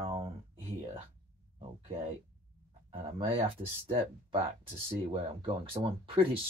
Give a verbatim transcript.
down here, okay, and I may have to step back to see where I'm going because I'm pretty